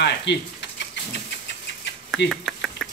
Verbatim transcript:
Aqui. Aqui.